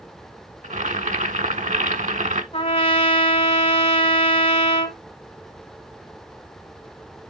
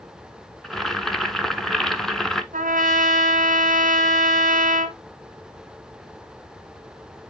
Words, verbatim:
(no speech)